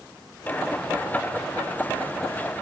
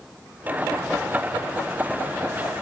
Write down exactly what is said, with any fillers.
(no speech)